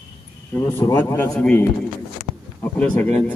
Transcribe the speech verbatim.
सुरुवातीलाच मी आपल्या सगळ्यांचं